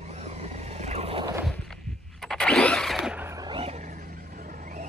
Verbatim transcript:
(no speech)